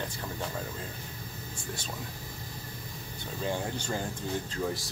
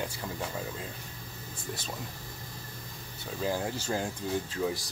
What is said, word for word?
It's coming down right over here. It's this one. So I ran, I just ran it through the joist.